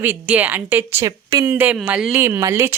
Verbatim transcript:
విద్య అంటే చెప్పిందే మళ్ళీ మళ్ళీ